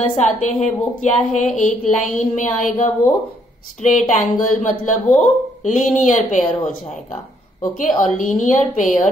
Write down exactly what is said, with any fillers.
आते हैं वो क्या है, एक लाइन में आएगा वो स्ट्रेट एंगल, मतलब वो लीनियर पेयर हो जाएगा। ओके, और लीनियर पेयर